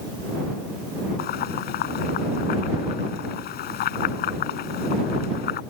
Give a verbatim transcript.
(no speech)